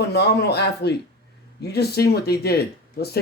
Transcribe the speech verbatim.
phenomenal athlete. You just seen what they did. Let's take